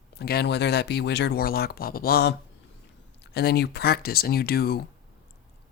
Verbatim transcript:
Again, whether that be wizard, warlock, blah, blah, blah. And then you practice and you do